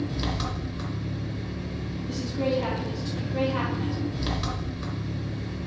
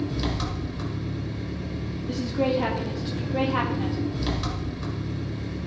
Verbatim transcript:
This is great happiness, great happiness.